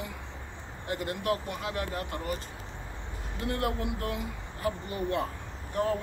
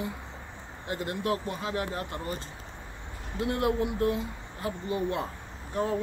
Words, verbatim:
egede ndị ọkpọ ha bịa bịa tara ọchị ndị niile bụ ndị hapụgolo ụwa gawa